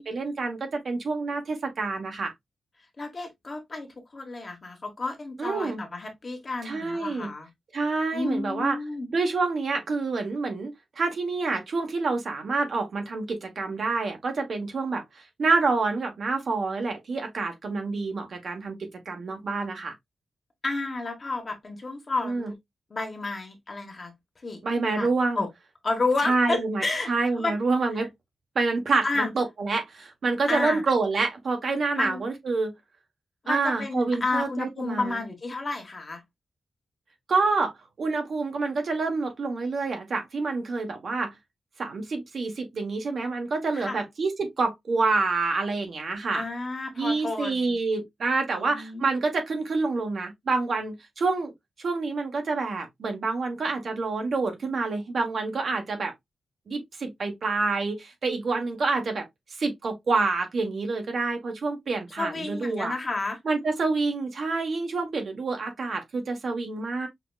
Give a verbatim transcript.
ไปเล่นกัน ก็จะเป็นช่วงหน้าเทศกาลน่ะค่ะ แล้วเด็กก็ไปทุกคนเลยเหรอคะ? เขาก็เอนอืม จอยแบบว่าแฮปปีกัน ใชอย่า่ งเงี้ยเหรอคะ? ใช่ อืเหมือนแบบว่าม ด้วยช่วงเนี้ย คือเหมือน เหมือนถ้าที่เนี่ย ช่วงที่เราสามารถออกมาทำกิจกรรมได้อะ ก็จะเป็นช่วงแบบหน้าร้อนกับหน้า Fall นี่แหละ ที่อากาศกำลังดีเหมาะกับการทำกิจกรรมนอกบ้านน่ะค่ะ อา แล้วพอแบบเป็นช่วง Fall อืม ใบไม้ อะไรนะคะ ผลิ ใบไม้รผลัด่วง ตก อ๋อ ร่วใชง ่ ใบไม้ ใช่ ใบไมมั้น ร่วง ใบไม้ ใบมันผลัด อมันตา กไปแล้ว มันก็อจะเริ่มโกา รธแล้ว พอใกล้หน้าหนมัาวก็น คือ อา มันจะเป็น พอ อ่า Winter อุใณหภกลู้มมา ประมาณอยู่ที่เท่าไรคะ? ก็อุณหภูมิ ก็มันก็จะเริ่มลดลงเรื่อย ๆ อะ จากที่มันเคยแบบว่า สามสิบสี่สิบ อย่างงี้ ใช่ไหม มันก็จะเหลืคอ่แบบ ะ ยี่สิบ กว่า ๆ อะไรอย่างเงี้ยค่ะ อา พยี่อทสิน บ อา แต่อืว่าม มันก็จะขึ้น ๆ ลง ๆ นะ บางวัน ช่วง ช่วงนี้มันก็จะแบบ เหมือนบางวันก็อาจจะร้อนโดดขึ้นมาเลย บางวันก็อาจจะแบบ ยี่สิบ ปลาย ๆ แต่อีกวันหนึ่งก็อาจจะแบบ สิบ กว่า ๆ อย่างงี้เลยก็ได้ เพราะช่วงเปลี่ยนผส่านวิงเหมือนฤดูอะ กันนะคะ มันจะสวิง ใช่ ยิ่งช่วงเปลี่ยนฤดู อากาศคือจะสวิงมาก